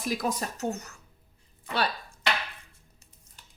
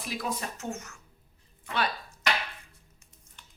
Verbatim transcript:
les conserves pour vous. Ouais.